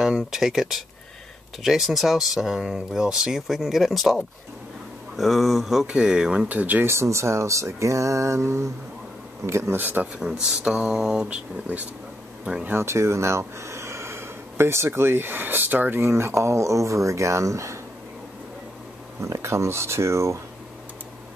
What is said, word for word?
and take it to Jason's house and we'll see if we can get it installed. Oh, okay, went to Jason's house again. I'm getting this stuff installed, at least learning how to, and now basically starting all over again when it comes to